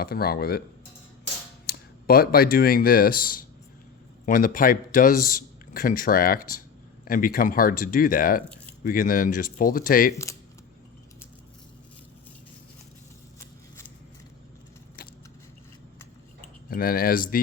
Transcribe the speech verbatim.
Nothing wrong with it. But by doing this, when the pipe does contract and become hard to do that, we can then just pull the tape, and then as the